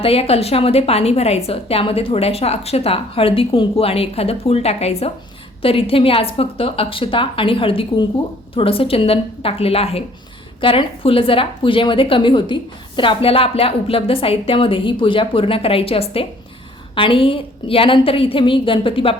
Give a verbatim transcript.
आता या कलशामध्ये पाणी भरायचं, त्यामध्ये थोड्याशा अक्षता, हळदी कुंकू आणि एखादं फूल टाकायचं. तर इथे मी आज फक्त अक्षता आणि हळदी कुंकू थोडंसं चंदन टाकलेलं आहे, कारण फुलं जरा पूजेमध्ये कमी होती. तर आपल्याला आपल्या उपलब्ध साहित्यामध्ये ही पूजा पूर्ण करायची असते. आणि यानंतर इथे मी गणपती बाप्पा